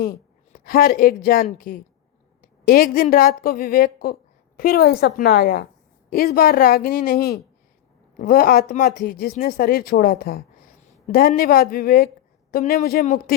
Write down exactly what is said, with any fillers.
हर एक जान की। एक दिन रात को विवेक को फिर वही सपना आया। इस बार रागिनी नहीं, वह आत्मा थी जिसने शरीर छोड़ा था। धन्यवाद विवेक, तुमने मुझे मुक्ति